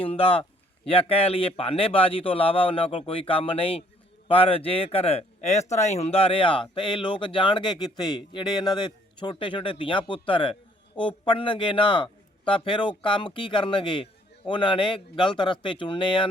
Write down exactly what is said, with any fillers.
ਹੁੰਦਾ ਜਾਂ ਕਹਿ ਲਈਏ ਭਾਨੇਬਾਜ਼ੀ ਤੋਂ ਇਲਾਵਾ ਉਹਨਾਂ ਕੋਲ ਕੋਈ ਕੰਮ ਨਹੀਂ। ਪਰ ਜੇਕਰ ਇਸ ਤਰ੍ਹਾਂ ਹੀ ਹੁੰਦਾ ਰਿਹਾ ਤਾਂ ਇਹ ਲੋਕ ਜਾਣਗੇ ਕਿੱਥੇ? ਜਿਹੜੇ ਇਹਨਾਂ ਦੇ ਛੋਟੇ ਛੋਟੇ ਧੀਆਂ ਪੁੱਤਰ ਉਹ ਪੜ੍ਹਨਗੇ ਨਾ ਤਾਂ ਫਿਰ ਉਹ ਕੰਮ ਕੀ ਕਰਨਗੇ? ਉਹਨਾਂ ਨੇ ਗਲਤ ਰਸਤੇ ਚੁਣਨੇ ਆ।